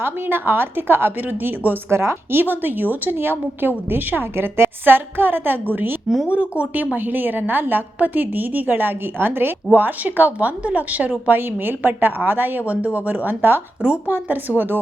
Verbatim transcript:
ಗ್ರಾಮೀಣ ಆರ್ಥಿಕ ಅಭಿವೃದ್ಧಿಗೋಸ್ಕರ ಈ ಒಂದು ಯೋಜನೆಯ ಮುಖ್ಯ ಉದ್ದೇಶ ಆಗಿರುತ್ತೆ. ಸರ್ಕಾರದ ಗುರಿ ಮೂರು ಕೋಟಿ ಮಹಿಳೆಯರನ್ನ ಲಖ್ಪತಿ ದೀದಿಗಳಾಗಿ ಅಂದ್ರೆ ವಾರ್ಷಿಕ ಒಂದು ಲಕ್ಷ ರೂಪಾಯಿ ಮೇಲ್ಪಟ್ಟ ಆದಾಯ ಹೊಂದುವವರು ಅಂತ ರೂಪಾಂತರಿಸುವುದು.